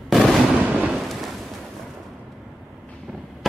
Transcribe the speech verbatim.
(no speech)